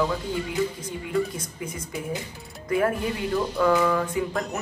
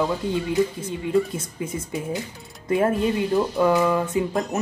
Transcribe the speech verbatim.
होगा कि ये वीडियो किस वीडियो किस बेसिस पे है। तो यार ये वीडियो सिंपल